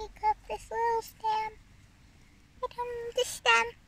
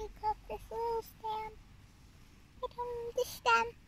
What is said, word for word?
pick up this little stem. Put on the stem.